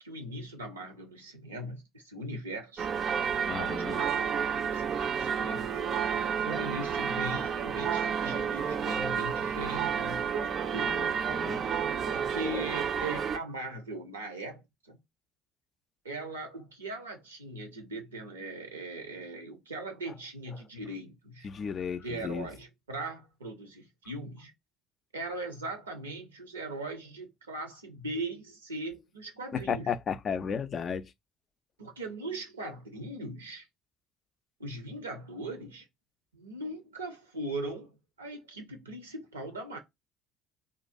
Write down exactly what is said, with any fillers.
que o início da Marvel nos cinemas, esse universo, a Marvel, na época, ela, o que ela tinha de deten é, é, é, o que ela detinha de direitos de, direitos, de heróis para produzir filmes eram exatamente os heróis de classe B e C dos quadrinhos. É verdade. Porque nos quadrinhos, os Vingadores nunca foram a equipe principal da Marvel.